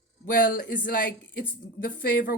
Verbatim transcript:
Well, it's like it's the favor